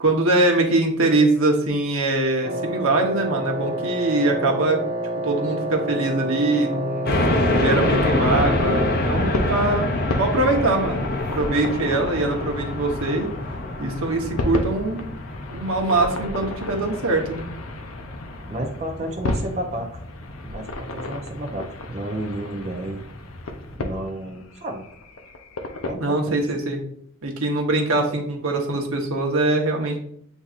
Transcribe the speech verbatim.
Quando é meio que interesses assim é, similares, né, mano? É bom que acaba, tipo, todo mundo fica feliz ali, não gera muito mágoa. Então, tá, vamos aproveitar, mano. Aproveite ela e ela aproveite você. Isso, e se curtam ao máximo enquanto estiver dando certo, né? O mais importante é não ser babaca. O mais importante é não ser babaca. Não iludir ninguém. Não. Sabe? Não, sei, sei, sei. E que não brincar assim com o coração das pessoas é realmente